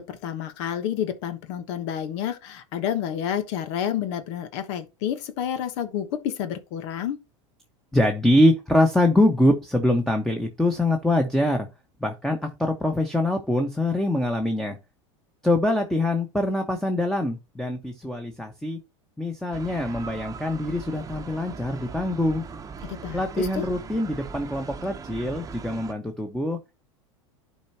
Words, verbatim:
pertama kali di depan penonton banyak, ada nggak ya cara yang benar-benar efektif supaya rasa gugup bisa berkurang? Jadi, rasa gugup sebelum tampil itu sangat wajar. Bahkan aktor profesional pun sering mengalaminya. Coba latihan pernapasan dalam dan visualisasi, misalnya membayangkan diri sudah tampil lancar di panggung. Ide bagus Latihan tuh. rutin di depan kelompok kecil juga membantu tubuh